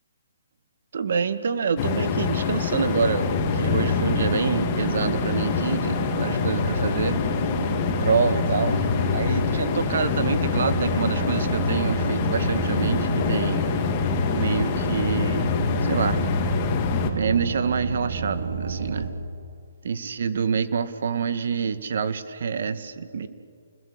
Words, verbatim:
Tô bem, então, é, eu tô meio que descansando agora. Hoje foi um dia bem pesado pra mim aqui, várias coisas pra fazer, prova e tal. Aí tinha tocado também teclado, né? Que é uma das coisas que eu tenho feito bastante ultimamente, tem meio que, sei lá, é, me deixado mais relaxado, assim, né? Tem sido meio que uma forma de tirar o estresse,